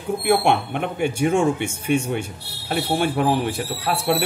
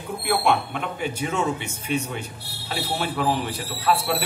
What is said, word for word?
રૂપિયો પણ મતલબ કે ઝીરો રૂપીસ ફીસ હોય છે, ખાલી ફોર્મ જ ભરવાનું હોય છે, તો ખાસ ભરી